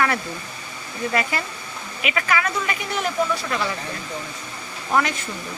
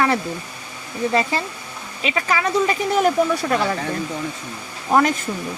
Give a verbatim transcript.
কানের দুল এই যে দেখেন, এটা কানের দুলটা কিনতে গেলে পনেরোশো টাকা লাগবে। অনেক সুন্দর।